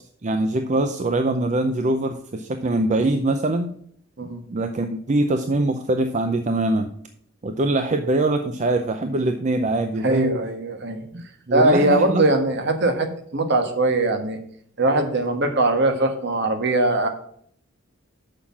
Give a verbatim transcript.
يعني جي كلاس قريبة من الرانج روفر في الشكل من بعيد مثلا، مهم. لكن دي تصميم مختلف عن دي تماما. وتقول لي احب ايه، اقول لك مش عارف، احب الاتنين عادي، فاهم. ايوه ايوه ايوه. لا ومهما هي برضه احنا. يعني حتى حتة متعة شوية يعني. الواحد لما بيركب عربية فخمة، عربية